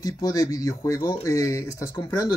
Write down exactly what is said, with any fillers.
tipo de videojuego eh, estás comprando.